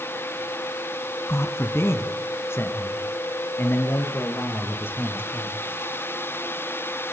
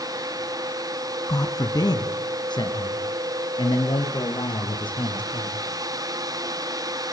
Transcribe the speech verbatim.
God forbid, said Edward, and then lay for a while with his head on pillow.